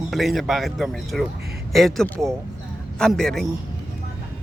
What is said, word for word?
Complain niya bakit daw may sulok. Ito po, ang bearing.